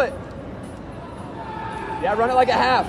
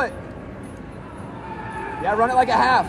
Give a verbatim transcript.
Yeah, run it like a half.